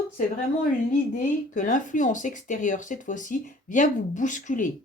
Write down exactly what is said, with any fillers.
C'est vraiment l'idée que l'influence extérieure, cette fois-ci, vient vous bousculer.